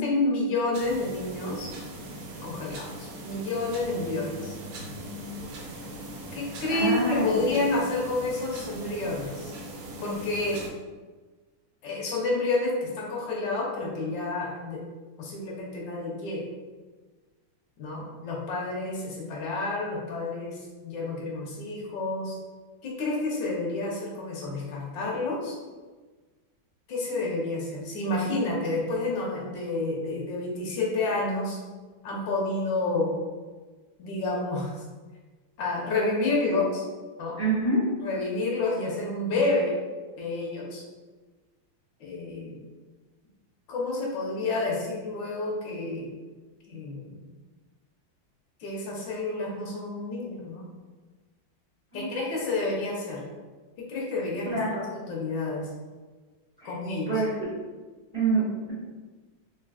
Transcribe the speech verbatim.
Existen millones de niños congelados, millones de millones. ¿Qué creen ah. que podrían hacer con esos embriones? Porque eh, son embriones que están congelados, pero que ya de, posiblemente nadie quiere, ¿no? Los padres se separaron, los padres ya no quieren más hijos. ¿Qué crees que se debería hacer con eso? ¿Descartarlos? ¿Qué se debería hacer? Si imagínate, después de, de, de, de veintisiete años han podido, digamos, a revivirlos, ¿no? Uh-huh. Revivirlos y hacer un bebé de ellos. Eh, ¿Cómo se podría decir luego que, que, que esas células no son un niño, ¿no? ¿Qué crees que se debería hacer? ¿Qué crees que deberían hacer las autoridades con ellos? Pues, mm,